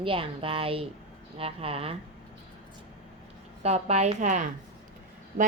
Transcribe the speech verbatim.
อย่างไรนะคะต่อไปค่ะใบ